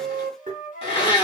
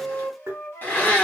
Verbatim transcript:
(no speech)